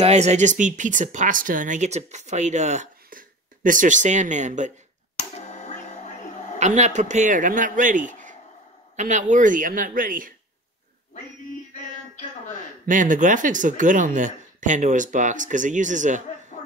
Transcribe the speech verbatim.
Guys, I just beat Pizza Pasta, and I get to fight uh, Mister Sandman, but I'm not prepared. I'm not ready. I'm not worthy. I'm not ready. Man, the graphics look good on the Pandora's box, because it uses a